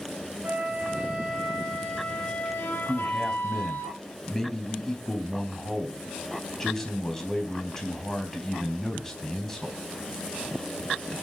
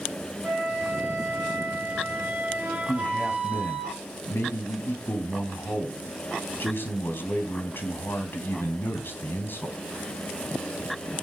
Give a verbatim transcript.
Good half men, maybe the equal one whole. Jason was laboring too hard to even notice the insult.